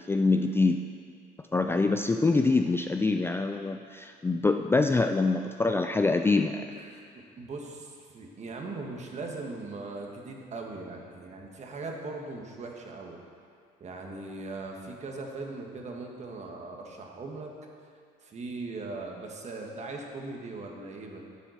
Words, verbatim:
فيلم جديد أتفرّج عليه، بس يكون جديد مش قديم، يعني أنا ب بازهق لمّا باتفرّج على حاجة قديمة يعني. بُص، يا عم مش لازم آه، جديد أوي يعني، يعني في حاجات برضه مش وحشة أوي. يعني آه، في كذا فيلم كده ممكن أرشحهم لك. في آه، بس أنت عايز كوميدي والّا إيه بقى؟